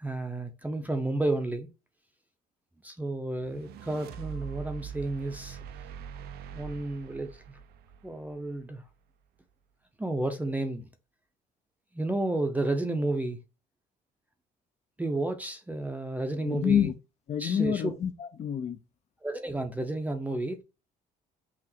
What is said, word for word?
uh, coming from Mumbai only. So, uh, Kathmandu, what I'm saying is one village called, no, what's the name? You know the Rajini movie. Do you watch uh, Rajini Rajini, movie? Rajini Sh- or shoot Rajinikanth movie? Rajinikanth, Rajinikanth movie.